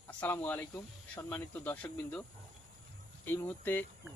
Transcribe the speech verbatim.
আসসালামু আলাইকুম সম্মানিত দর্শকবৃন্দ, এই মুহূর্তে